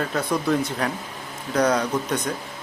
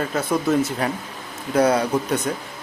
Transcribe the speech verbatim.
একটা চোদ্দো inch fan, এটা ঘুরতেছে।